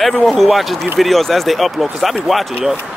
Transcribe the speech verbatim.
everyone who watches these videos as they upload, because I be watching, yo.